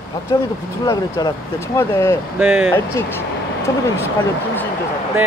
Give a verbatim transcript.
박정희도 붙으려고 그랬잖아. 그때 청와대 네. 알직 천구백육십팔 년 품신조사. 네.